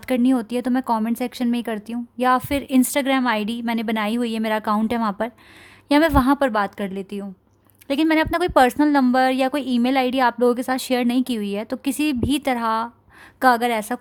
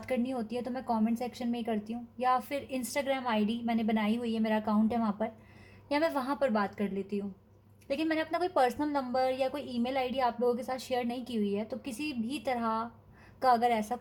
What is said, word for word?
करनी होती है तो मैं कमेंट सेक्शन में ही करती हूँ, या फिर इंस्टाग्राम आईडी मैंने बनाई हुई है, मेरा अकाउंट है वहाँ पर, या मैं वहाँ पर बात कर लेती हूँ। लेकिन मैंने अपना कोई पर्सनल नंबर या कोई ईमेल आईडी आप लोगों के साथ शेयर नहीं की हुई है। तो किसी भी तरह का अगर ऐसा